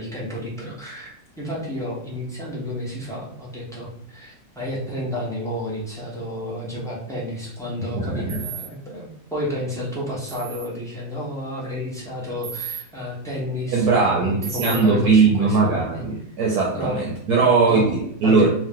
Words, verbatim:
il tempo libero. Infatti io iniziando due mesi fa ho detto, ma io a trenta anni mo ho iniziato a giocare a tennis, quando capi- eh, poi pensi al tuo passato dicendo, oh, avrei iniziato a E tennis bravo, eh, tipo quando iniziando avevo prima cinque sei anni, magari, però esattamente. però i- allora, anche